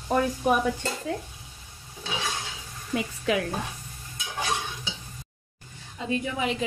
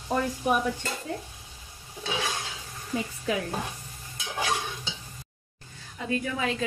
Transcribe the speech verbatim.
और इसको आप अच्छे से मिक्स कर लें। अभी जो हमारी